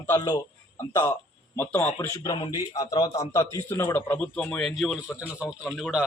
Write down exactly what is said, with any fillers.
ప్రాంతాల్లో అంతా మొత్తం అపరిశుభ్రం ఉండి ఆ తర్వాత అంతా తీస్తున్నా కూడా ప్రభుత్వము, ఎన్జిఓలు, స్వచ్ఛంద సంస్థలు అన్నీ కూడా